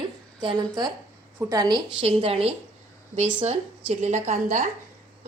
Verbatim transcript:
त्यानंतर फुटाणे, शेंगदाणे, बेसन, चिरलेला कांदा,